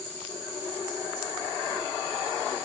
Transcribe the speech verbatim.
(no speech)